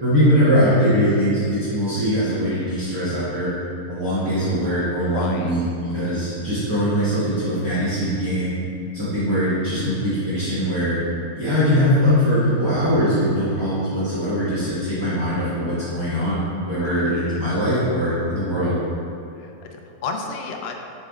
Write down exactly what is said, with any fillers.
For me, whenever I play video games, it's mostly as a way to de-stress after a long days of work or a long week because just throwing myself into a fantasy game, something where it's just complete fiction where, yeah, I can have fun for a couple hours with no problems whatsoever just to take my mind off of what's going on, whether it's my life or in the world. Honestly, I